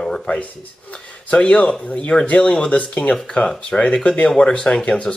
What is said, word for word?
or Pisces. So you're, you're dealing with this King of Cups, right? It could be a water sign, Cancer,